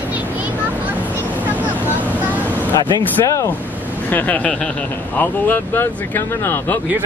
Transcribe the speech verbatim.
I think so. All the love bugs are coming off. Oh, here's